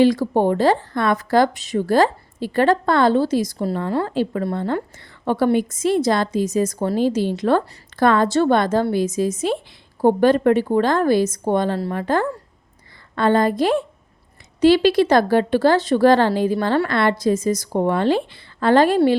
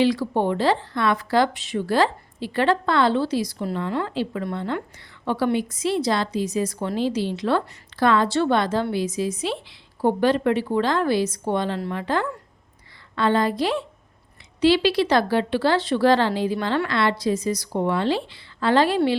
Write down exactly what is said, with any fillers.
Milk powder, half cup sugar, ఇక్కడ పాలు తీసుకున్నాను. ఇప్పుడు మనం ఒక మిక్సీ జార్ తీసేసుకొని దీంట్లో కాజు బాదం వేసేసి కొబ్బరి పొడి కూడా వేసుకోవాలన్నమాట. అలాగే తీపికి తగ్గట్టుగా షుగర్ అనేది మనం యాడ్ చేసేసుకోవాలి. అలాగే మిల్క్